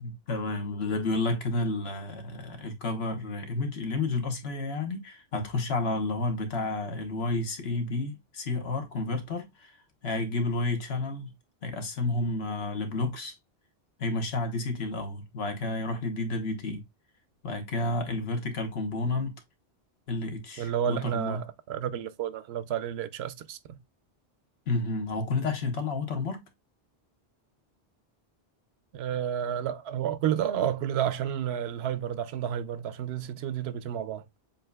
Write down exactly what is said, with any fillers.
تمام، ده بيقول لك كده ال- الكفر ايمج الايمج الاصليه يعني. هتخش على اللي هو بتاع الواي سي بي سي ار كونفرتر، هيجيب الواي شانل، هيقسمهم آه، لبلوكس، هيمشيها على دي سي تي الاول، وبعد كده يروح للدي دبليو تي، وبعد كده الفيرتيكال كومبوننت ال اللي اتش هو اللي ووتر. احنا الراجل اللي فوق ده اللي هو بتاع ال اتش استرس ده. هو كل ده عشان يطلع ووتر مارك؟ آه لا، هو كل ده اه كل ده عشان الهايبر ده، عشان ده هايبر ده، عشان دي سي تي ودي دبليو تي مع بعض.